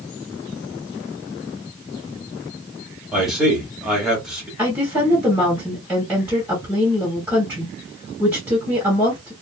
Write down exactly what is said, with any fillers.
I see. I have. Sp- I descended the mountain and entered a plain level country, which took me a month